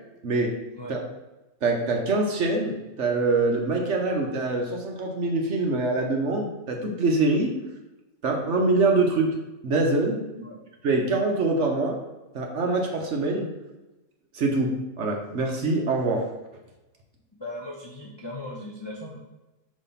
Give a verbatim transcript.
Mais tu Ouais. as tu as tu as quinze chaînes, tu as, heu, le MyCanal où tu as cent cinquante mille films à la demande, tu as toutes les séries, tu as un milliard de trucs. DAZN, Ouais. tu payes quarante euros par mois, tu as un match par semaine, c'est tout. Voilà, merci, au revoir. Bah, moi, je te dis, clairement, j'ai j'ai la chance